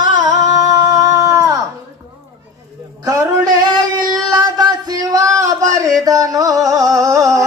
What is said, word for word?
ಕರುಣೆ ಇಲ್ಲದ ಶಿವ ಬರಿದನೋ